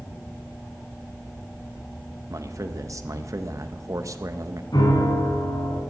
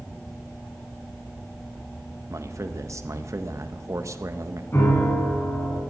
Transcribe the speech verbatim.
Money for this, money for that, a horse wearing other.